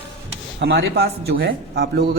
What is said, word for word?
हमारे पास जो है आप लोगों